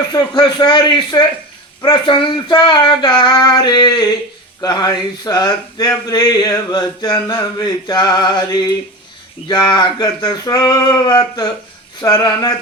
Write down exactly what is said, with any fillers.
सुख सरिस प्रशंसा गारे, कहीं सत्य प्रिय वचन विचारी, जागत सोवत शरण